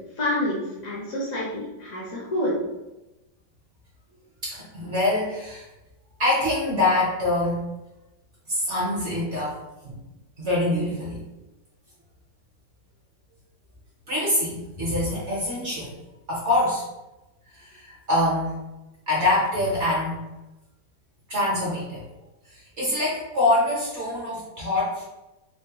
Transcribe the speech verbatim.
families, and society as a whole? Well, I think that um, sums it up very beautifully. Privacy is es- essential, of course, um, adaptive and transformative. It's like cornerstone of thought